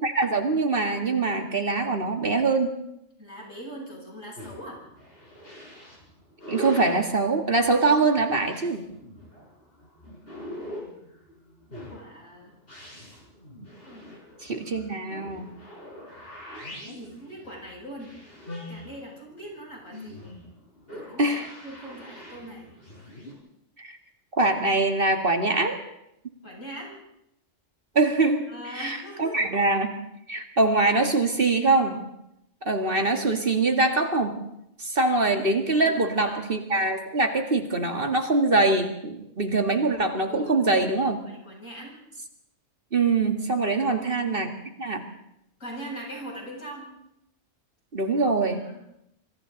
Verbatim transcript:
Thấy là giống nhưng mà nhưng mà cái lá của nó bé hơn. Lá bé hơn, kiểu giống lá sấu à? Không phải lá sấu, lá sấu to hơn lá vải chứ. Quả Chịu chưa nào? Ê, mình không biết quả này luôn. Cả đây là không biết nó là quả gì. Thử đi, không không trả lời câu này. Quả này là quả nhãn. Quả nhãn. À, Có phải là ở ngoài nó xù xì không? Ở ngoài nó xù xì như da cóc không? Xong rồi đến cái lớp bột lọc thì là là cái thịt của nó nó không dày. Bình thường bánh bột lọc nó cũng không dày đúng không? vậy quả nhãn. Ừ, xong rồi đến hòn than là cái hạt. Quả nhãn là cái hột ở bên trong. Đúng rồi.